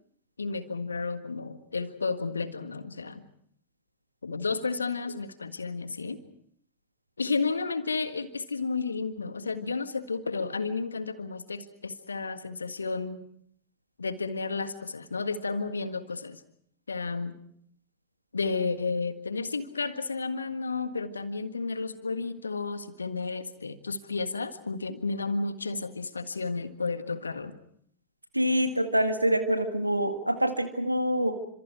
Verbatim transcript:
y me compraron como el juego completo, ¿no? O sea, como dos personas, una expansión y así. Y genuinamente es que es muy lindo. O sea, yo no sé tú, pero a mí me encanta como este, esta sensación de tener las cosas, ¿no? De estar moviendo cosas. O sea, de tener cinco cartas en la mano, pero también tener los huevitos y tener este, tus piezas, porque me da mucha satisfacción el poder tocarlo. Sí, total, estoy de acuerdo. Aparte, como